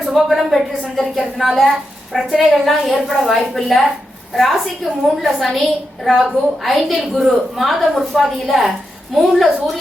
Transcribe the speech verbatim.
சுபபலம் பெற்று சஞ்சரிக்கிறதுனால பிரச்சனைகள்லாம் ஏற்பட வாய்ப்பில்லை. ராசிக்கு மூணுல சனி ராகு, ஐந்தில் குரு, மாத முற்பாதியில மூணுல சூரிய